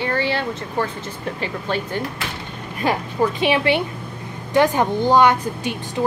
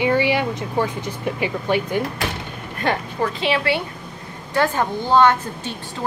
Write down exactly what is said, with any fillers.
area, which of course we just put paper plates in for camping. It does have lots of deep storage.